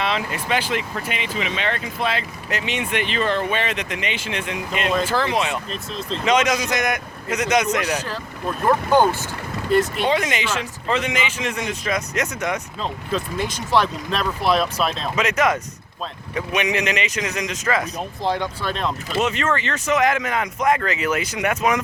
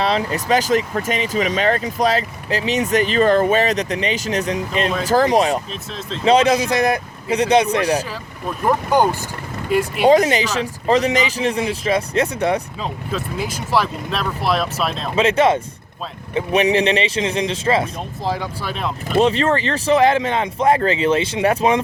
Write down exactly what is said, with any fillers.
especially pertaining to an American flag, it means that you are aware that the nation is in, no, in it, turmoil. It says that no, it doesn't ship, say that, because it, it does say that. Ship or your post is in or the distress. nation, or the nation is in distress. Yes, it does. No, because the nation flag will never fly upside down. But it does. When? When the nation is in distress. We don't fly it upside down. Because well, if you were you're so adamant on flag regulation, that's one of the